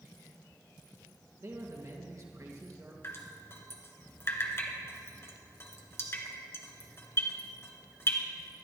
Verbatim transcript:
They are the men whose praises are.